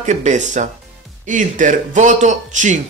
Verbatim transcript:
che bessa. Inter, voto cinque.